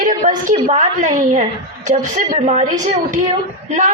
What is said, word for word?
मेरे बस की बात नहीं है। जब से बीमारी से उठी हूँ ना